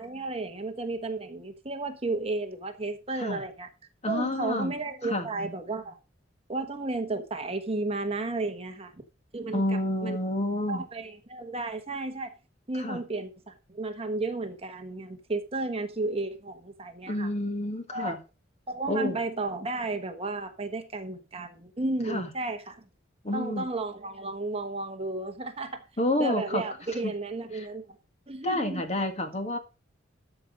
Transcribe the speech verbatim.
อะไรอย่างเงี้ยมันจะมีตำแหน่งนี้ที่เรียกว่า คิว เอ หรือว่าเทสเตอร์ค่ะอะไรเงี้ยอ๋อซึ่งเขาก็ไม่ได้ดีค่ะไซน์แบบว่า ว่าต้องเรียนจบสายไอทีมานะอะไรอย่างเงี้ยค่ะ คือมันอ๋กลับมันอเข้าไปเริ่มได้ใช่ใช่มีคค่ะนเปลี่ยนสายมาทำเยอะเหมือนกันงานเทสเตอร์งาน คิว เอ ของสายเนี้อืยค่ะมใช่ค่ะเพราะว่าโอ้มันไปต่อได้แบบว่าไปได้ไกลเหมือนกัน อืมค่ะใช่ค่ะ อืต้องมต้องลองลองลองมองมองดู โอ้ เผื่อแบบขอบ อยากเปลี่ยนแนะนำนั้นค่ะ ได้ค่ะได้ค่ะเพราะว่า